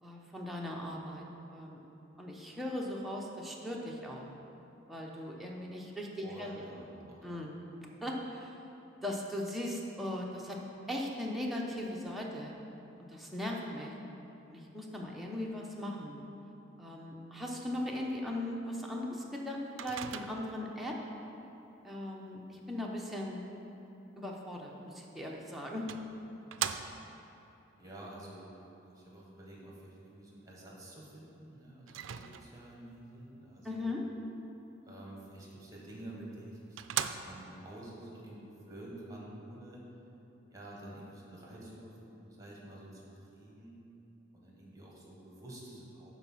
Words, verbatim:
äh, von deiner Arbeit. Ähm, und ich höre so raus, das stört dich auch, weil du irgendwie nicht richtig ren Voll, ja. mhm. Dass du siehst, oh, das hat echt 'ne negative Seite und das nervt mich und ich muss da mal irgendwie was machen. Ähm, hast du noch irgendwie an was anderes gedacht, vielleicht 'n anderen App? Ähm, ich bin da bisschen überfordert, muss ich dir ehrlich sagen. Ja, also, ich habe auch überlegt, mal vielleicht irgendwie so 'n Ersatz zu finden, ne, also zu den sozialen Medien. Also, Mhm. ähm, vielleicht gibt's ja Dinge, mit denen ich mich so 'n bisschen von zu Hause so irgendwie befüllen kann, ohne, ja, dann irgendwie so 'ne Reizüberflutung, sage ich mal so, zu kriegen und dann irgendwie auch so bewusst diese Pau